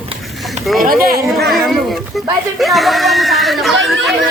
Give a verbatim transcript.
Roger, bakit yung pinapagawa mo sa akin?